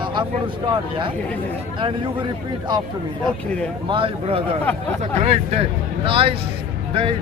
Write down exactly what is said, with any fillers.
I'm going to start, yeah? And you will repeat after me. Yeah? Okay then. My brother, it's a great day. Nice day.